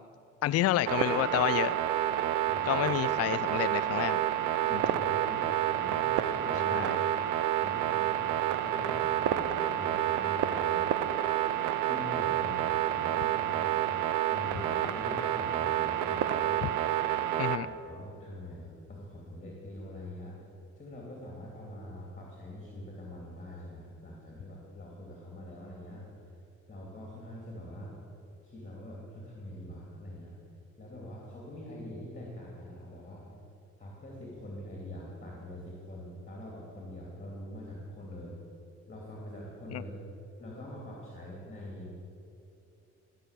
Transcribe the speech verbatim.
อันที่เท่าไหร่ก็ไม่รู้แต่ว่าเยอะก็ไม่มีใครสำเร็จในครั้งแรกอือฮึซึ่งเราก็สามารถเอามาปรับใช้ในชีวิตประจำวันได้ใช่ไหมหลังจากที่แบบเราคุยกับเขามาแล้วอะไรเงี้ยเราก็ค่อนข้างจะแบบว่าคิดแล้วว่าแบบเราทำไงดีวะอะไรเงี้ยแล้วแบบว่าเขาก็มีไอเดียที่แตกต่างกันเนาะแบบว่าอ่ะเพื่อนสิบคนมีไอเดียต่างกันเลยสิบคนแล้วเราแบบคนเดียวเรารู้มาจากทุกคนเลยเราฟังมาจากทุกคนเลยแล้วก็เอามาปรับใช้ใน